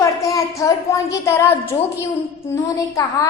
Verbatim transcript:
बढ़ते हैं third point की तरफ, जो कि उन्होंने कहा